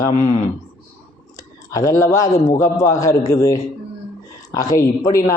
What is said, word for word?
ம் அதல்லவா அது முகப்பாக இருக்குது. ஆக இப்படி நான்